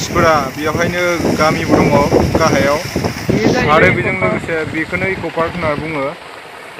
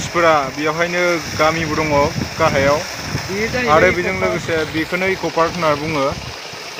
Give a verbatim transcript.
मानसिफोरा बेवहायनो गामिबो दङ गाहायाव आरो बेजों लोगोसे बेखौनो इक' पार्क होनना बुङो।